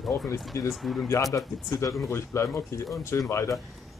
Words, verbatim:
Hoffentlich geht es gut und die Hand hat gezittert und ruhig bleiben. Okay, und schön weiter.